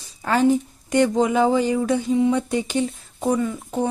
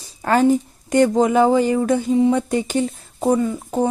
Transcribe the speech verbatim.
आणि ते बोलावं एवढं हिंमत देखील कोण कोण